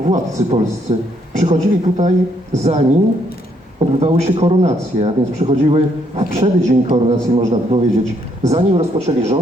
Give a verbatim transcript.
Władcy polscy przychodzili tutaj zanim odbywały się koronacje, a więc przychodziły w przeddzień koronacji, można by powiedzieć, zanim rozpoczęli rząd.